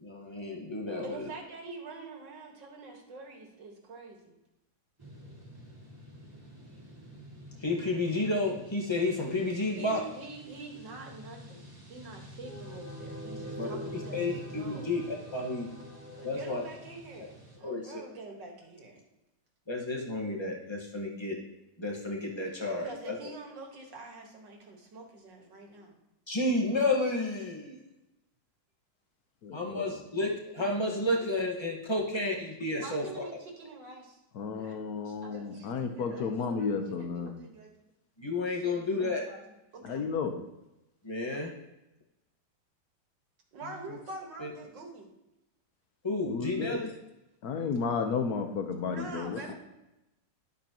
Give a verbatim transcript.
No, he didn't do that. And the fact that he running around telling that story is, is crazy. He P B G though? He said he from P B G, Bob? He, he, he not nothing. He not fit from over there. He said he P B G, that's why he, that's why. Get him back in here. Bro, get him back in here. That's this homie that, that's finna get, that's finna get that charge. Because if he on Locust, I have somebody come smoke his ass right now. G Nelly! How much lick? How much liquor and, and cocaine you did so far? Um, I ain't fucked your mama yet, so no. You ain't gonna do that. How you know? Man. Why who the fuck mom just Google? Who? G Nelly? I ain't mind no motherfucker body, bro.